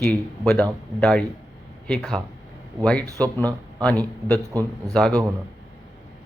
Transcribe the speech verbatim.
केळी, बदाम, डाळी हे खा. वाईट स्वप्न आणि दचकून जागं होणं.